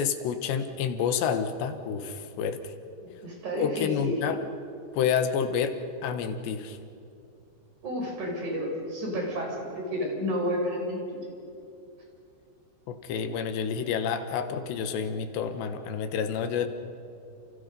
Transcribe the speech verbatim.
escuchan en voz alta, uf, fuerte, Está o que difícil. nunca puedas volver a mentir. Uf, prefiero, súper fácil, prefiero no volver a mentir. Ok, bueno, yo elegiría la A porque yo soy mito, hermano. Ah, no mentiras, no, yo